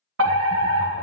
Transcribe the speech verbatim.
(no speech)